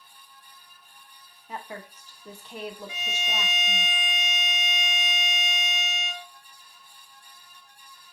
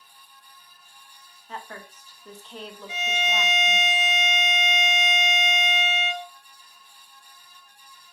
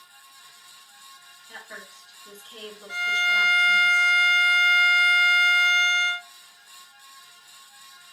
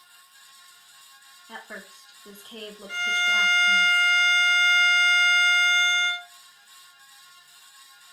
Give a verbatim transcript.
At first, this cave looked pitch black to me.